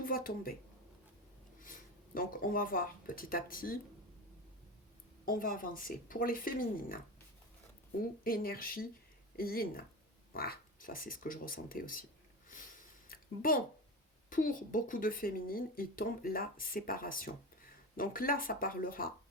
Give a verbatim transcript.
tout va tomber. Donc, on va voir petit à petit, on va avancer. Pour les féminines, ou énergie yin. Voilà, ça c'est ce que je ressentais aussi. Bon, pour beaucoup de féminines, il tombe la séparation. Donc là, ça parlera